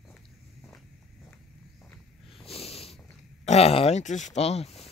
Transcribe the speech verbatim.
Ah, ain't this fun?